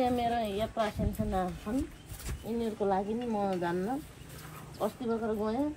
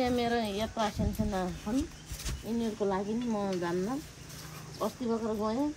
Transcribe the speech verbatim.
मेरो यत्रो सेन्सन छन् यिनीहरूको लागि नि म जान्न अस्ति भर्खर गएँ